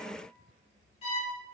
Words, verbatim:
(no speech)